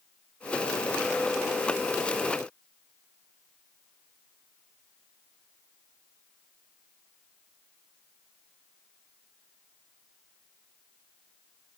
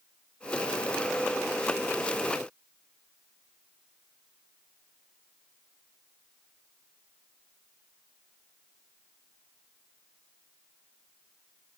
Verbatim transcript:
(no speech)